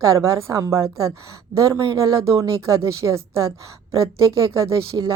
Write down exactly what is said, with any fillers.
कारभार सांभाळतात. दर महिन्याला दोन एकादशी असतात. प्रत्येक एकादशीला